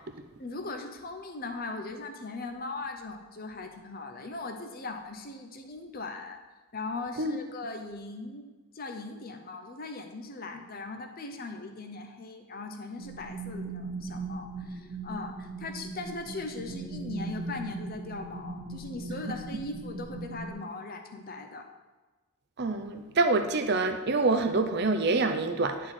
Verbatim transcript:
如果是聪明的话，我觉得像田园猫啊这种就还挺好的，因为我自己养的是一只英短，然后是嗯，个银叫银点猫，就是它眼睛是蓝的，然后它背上有一点点黑，然后全身是白色的那种小猫。嗯，它确，但是它确实是一年有半年都在掉毛，就是你所有的黑衣服都会被它的毛染成白的。哦，但我记得，因为我很多朋友也养英短，